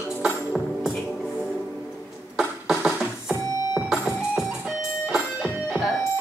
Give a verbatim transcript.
(no speech)